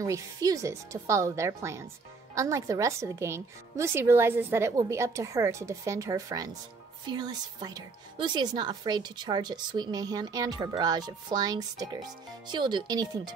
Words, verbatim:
refuses to follow their plans. Unlike the rest of the gang, Lucy realizes that it will be up to her to defend her friends. Fearless fighter, Lucy is not afraid to charge at Sweet Mayhem and her barrage of flying stickers. She will do anything to